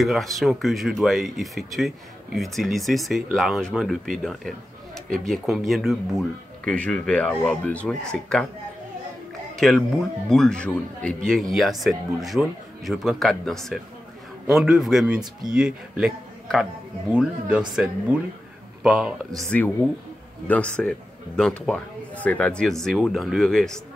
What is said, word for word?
L'opération que je dois effectuer, utiliser, c'est l'arrangement de P dans N. Eh bien, combien de boules que je vais avoir besoin? C'est quatre. Quelle boule? Boule jaune. Eh bien, il y a sept boules jaunes. Je prends quatre dans sept. On devrait multiplier les quatre boules dans sept boules par zéro dans sept, dans trois. C'est-à-dire zéro dans le reste.